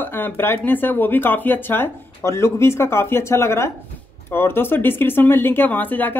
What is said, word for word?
Brightness है वो भी काफी अच्छा है और लुक भी इसका काफी अच्छा लग रहा है। और दोस्तों डिस्क्रिप्शन में लिंक है, वहां से जाकर